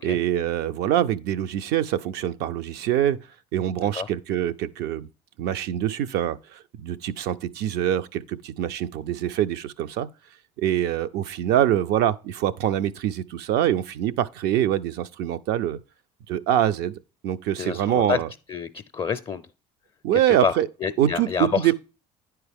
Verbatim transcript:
OK. et heu, voilà, avec des logiciels, ça fonctionne par logiciel et on branche D'accord. quelques quelques machines dessus, enfin, de type synthétiseur, quelques petites machines pour des effets, des choses comme ça et heu, au final, heu, voilà, il faut apprendre à maîtriser tout ça et on finit par créer, ouais, des instrumentales, heu, de A à Z. Donc heu, Des c'est vraiment, instrumentales heu qui te qui te correspondent, ouais, quelque part. après, Il y a au il y a tout il y a un au tout morceau dé